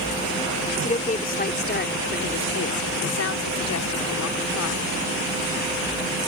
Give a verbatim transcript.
Peter gave a slight start and pointed his face. The sounds suggested a muffled thought.